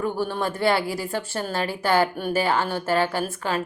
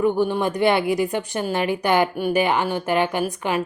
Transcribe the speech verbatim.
ಹುಡುಗನು ಮದುವೆ ಆಗಿ ರಿಸೆಪ್ಷನ್ ನಡೀತಾ ಇದೆ ಅನ್ನೋ ಥರ ಕನಸು ಕಾಣ್ತಾ